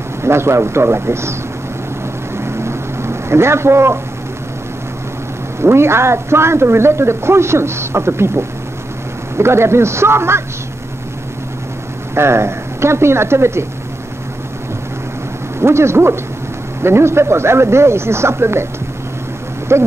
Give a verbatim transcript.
And that's why we talk like this. And therefore, we are trying to relate to the conscience of the people, because there has been so much uh, campaign activity, which is good. The newspapers, every day you see supplement.